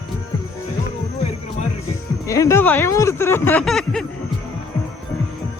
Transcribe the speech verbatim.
ஏன்டா பயமுறுத்துற?